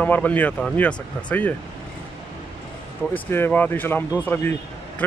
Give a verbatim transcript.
Marble नहीं आता, नहीं आ सकता, सही है। तो इसके बाद इंशाल्लाह हम दूसरा भी